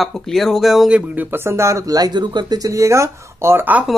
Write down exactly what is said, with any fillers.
आपको क्लियर हो गए होंगे। वीडियो पसंद आ रहा हो तो लाइक जरूर करते चलिएगा और आप